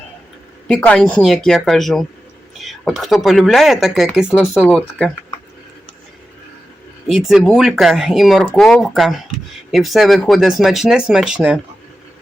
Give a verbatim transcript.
Пікантні, як я кажу. От хто полюбляє таке кисло-солодке. І цибулька, і морковка, і все виходить смачне-смачне.